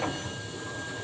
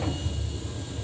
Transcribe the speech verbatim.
(no speech)